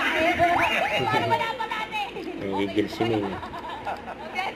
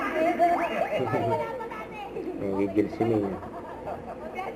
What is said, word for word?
Nagigil si May.